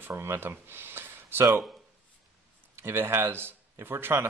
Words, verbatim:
for momentum. So if it has, if we're trying to